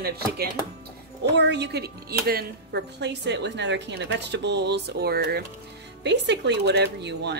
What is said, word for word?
of chicken, or you could even replace it with another can of vegetables, or basically whatever you want.